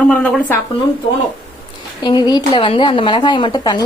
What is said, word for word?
மறந்தா கூட சாப்பிடணும்னு தோணும். எங்க வீட்டுல வந்து அந்த மிளகாயை மட்டும் தண்ணி